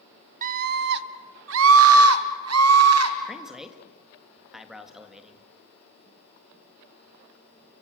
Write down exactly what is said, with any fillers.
Translate. Eyebrows elevating.